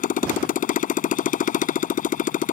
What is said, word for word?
(no speech)